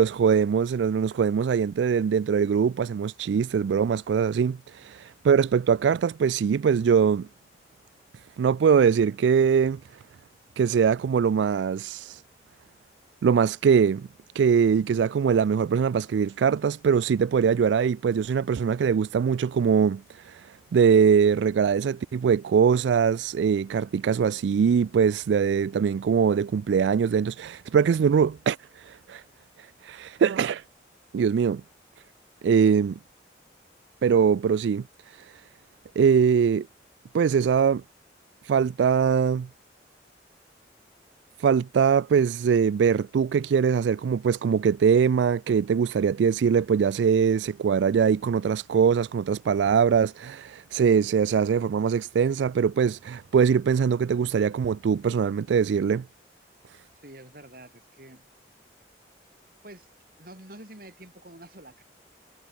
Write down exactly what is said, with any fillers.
Nos jodemos, nos, nos jodemos ahí entre- dentro del grupo, hacemos chistes, bromas, cosas así. Pero respecto a cartas, pues sí, pues yo no puedo decir que, que sea como lo más, lo más que, que, que sea como la mejor persona para escribir cartas, pero sí te podría ayudar ahí. Pues yo soy una persona que le gusta mucho como de regalar ese tipo de cosas, eh, carticas o así, pues de- también como de cumpleaños, de eventos. Espera que se me... Dios mío. Eh, pero, pero sí. Eh, pues esa falta, falta pues eh, ver tú qué quieres hacer, como pues como qué tema, qué te gustaría a ti decirle, pues ya se, se cuadra ya ahí con otras cosas, con otras palabras, se, se, se hace de forma más extensa, pero pues puedes ir pensando qué te gustaría como tú personalmente decirle. Sí, es verdad, es que, pues, no, no sé si me dé tiempo con una sola